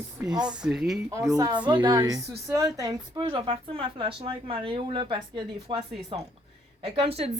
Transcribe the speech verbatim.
Épicerie On, on s'en va dans le sous-sol. T'as un petit peu, je vais partir ma flashlight Mario là parce que des fois c'est sombre. Et comme je te dis,